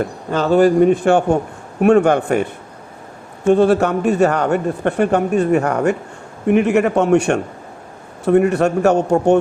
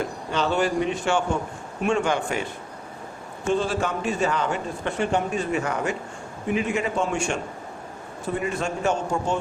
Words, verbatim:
otherwise Ministry of Human Welfare. Those are the committees they have it, the special committees we have it. We need to get a permission. So we need to submit our proposal.